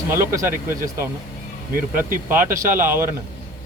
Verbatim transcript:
మళ్ళొక్కసారి రిక్వెస్ట్ చేస్తూ ఉన్నా, మీరు ప్రతి పాఠశాల ఆవరణ